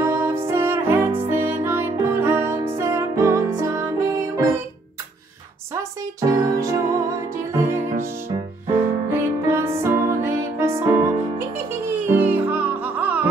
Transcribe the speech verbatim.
off their heads, then I pull out their bones. Ah, mais oui, ça c'est toujours delish. Les poissons, les poissons, hi hi hi.